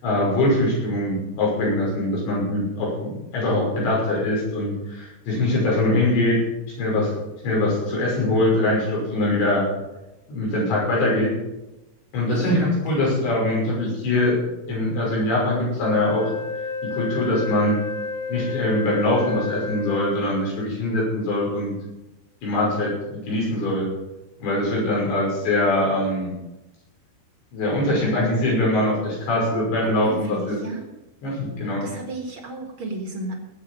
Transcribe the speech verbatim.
äh, Wohlfühlstimmung aufbringen lassen, dass man auch einfach auch bedachter ist und sich nicht einfach nur hingeht, schnell was, schnell was zu essen holt, reinschlupft und dann wieder mit dem Tag weitergeht. Und das finde ich ganz cool, dass ähm, tatsächlich hier in, also in Japan gibt es dann ja auch die Kultur, dass man nicht ähm, beim Laufen was essen soll, sondern sich wirklich hinsetzen soll und die Mahlzeit genießen soll. Weil das wird dann als sehr, ähm, sehr unverschämt angesehen, wenn man auf der Straße beim Laufen was isst. Ja, Ja, genau. das habe ich auch gelesen.